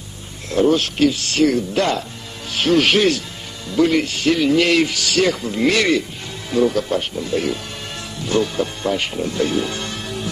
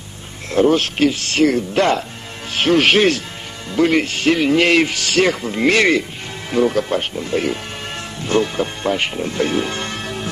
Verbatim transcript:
Русские всегда, всю жизнь были сильнее всех в мире в рукопашном бою. В рукопашном бою.